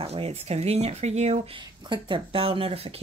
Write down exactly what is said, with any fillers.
That way it's convenient for you. Click the bell notification